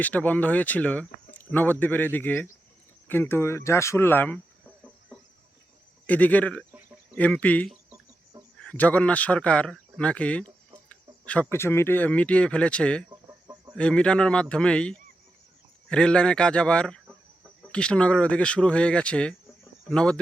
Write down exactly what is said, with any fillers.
ব্রিজটা বন্ধ হয়েছিল নবদ্বীপের এদিকে, কিন্তু যা শুনলাম এদিকের এমপি জগন্নাথ সরকার নাকি সব কিছু মিটিয়ে মিটিয়ে ফেলেছে। এই মিটানোর মাধ্যমেই রেল লাইনের কাজ আবার কৃষ্ণনগরের ওদিকে শুরু হয়ে গেছে। নবদ্বীপ